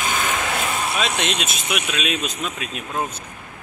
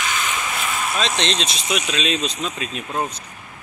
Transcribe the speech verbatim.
А это едет шестой троллейбус на Приднепровск.